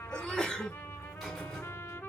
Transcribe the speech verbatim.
(no speech)